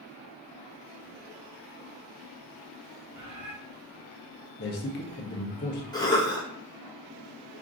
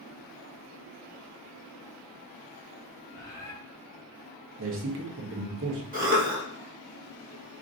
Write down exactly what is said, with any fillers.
There's the good and the